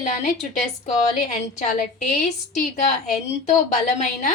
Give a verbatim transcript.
ఇలానే చుట్టేసుకోవాలి. అండ్ చాలా టేస్టీగా ఎంతో బలమైన